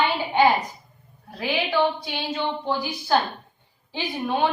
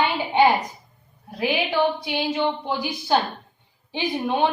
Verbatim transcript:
as rate of change of position is known